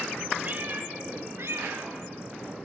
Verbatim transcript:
(no speech)